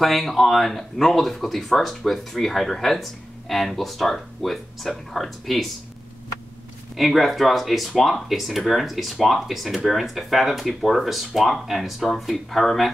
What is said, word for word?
Playing on normal difficulty first with three Hydra heads, and we'll start with seven cards apiece. Ingrath draws a Swamp, a Cinder Barrens, a Swamp, a Cinder Barrens, a Fathom Fleet Border, a Swamp, and a Stormfleet Pyromancer.